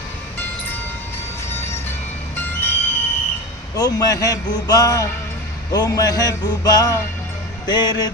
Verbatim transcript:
ओ महबूबा ओ महबूबा तेरे